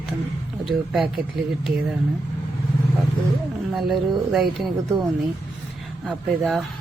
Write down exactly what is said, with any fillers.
ഒരു പാക്കറ്റിൽ കിട്ടിയതാണ്. അത് നല്ലൊരു ഇതായിട്ട് എനിക്ക് തോന്നി. അപ്പോൾ ഇതാ